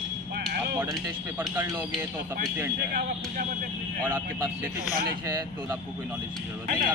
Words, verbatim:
आप model test paper कर लोगे तो सफिशिएंट है, और आपके पास बेसिक नॉलेज है तो आपको कोई नॉलेज की जरूरत नहीं है।